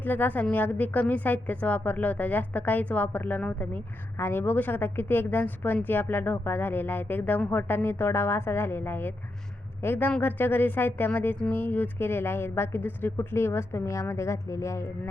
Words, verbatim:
घेतलंच असेल मी, अगदी कमी साहित्याचं वापरलं होतं, जास्त काहीच वापरलं नव्हतं मी. आणि बघू शकता किती एकदम स्पंजी आपला ढोकळा झालेला आहे, एकदम होटांनी तोडावा असा झालेला आहे. एकदम घरच्या घरी साहित्यामध्येच मी यूज केलेला आहे, बाकी दुसरी कुठलीही वस्तू मी यामध्ये घातलेली आहे नाही.